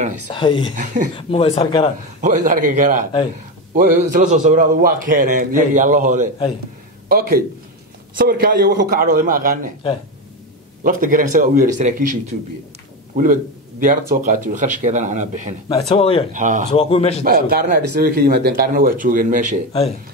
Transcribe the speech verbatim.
hay ma way sar karaan way sar karaan hay way isla soo sawirado waa keeneen iyaga Allahooda hay okay sawirka ayaa wuxuu ka cadhooday ma aqaanay lafta garanaysa oo yeeray saraakiisha Itoobiya waliba diyaarad soo qaatay kharashkeedana ana bixinay ma sabab yahay ha soo ku meesha qaarna dhisay ka yimaadeen qaarna waa joogeen meesha